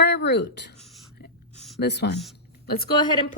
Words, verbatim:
Root. This one. Let's go ahead and